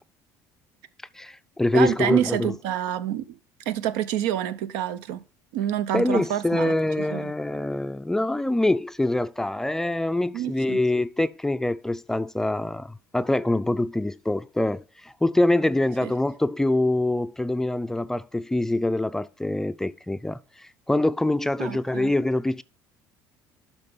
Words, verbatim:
No, il Preferisco tennis è qualcosa. tutta, è tutta precisione più che altro, non tanto la Tennis, forza ma la precisione. eh, no, è un mix in realtà, è un mix Mix. di tecnica e prestanza atleta, come un po' tutti gli sport. eh. Ultimamente è diventato Sì, sì. molto più predominante la parte fisica della parte tecnica. Quando ho cominciato a Ah, giocare io, ok. che ero piccolo,